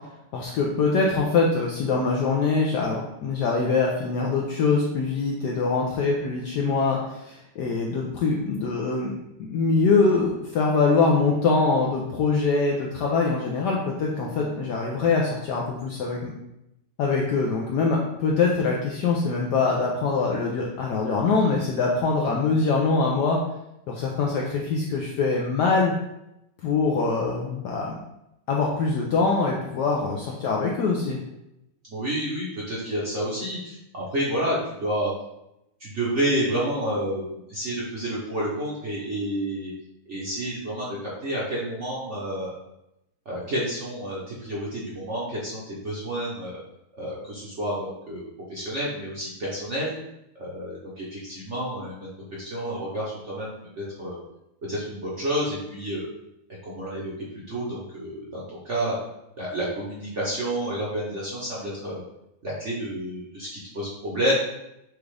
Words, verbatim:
Parce que peut-être, en fait, heu, si dans ma journée, j'a alors, j'arrivais à finir d'autres choses plus vite et de rentrer plus vite chez moi et de pru de mieux faire valoir mon temps de projet, de travail en général, peut-être qu'en fait, j'arriverais à sortir un peu plus avec avec eux. Donc même peut-être la question, c'est même pas d'apprendre à le dire à leur dire non, mais c'est d'apprendre à me dire non à moi sur certains sacrifices que je fais mal pour, heu, bah, avoir plus de temps et pouvoir, heu, sortir avec eux aussi. Oui, oui, peut-être qu'il y a de ça aussi. Après voilà, tu dois tu devrais vraiment, heu, essayer de peser le pour et le contre et et et essayer de vraiment de capter à quel moment, heu heu, quelles sont, heu, tes priorités du moment, quels sont tes besoins, heu heu, que ce soit donc heu, professionnels, mais aussi personnels. Heu, donc effectivement, une introspection, un regard sur toi-même peut être, heu, peut être une bonne chose et puis, heu, bah, comme on l'a évoqué plus tôt, donc heu, dans ton cas, la la communication et l'organisation semblent être, heu, la clé de de ce qui te pose problème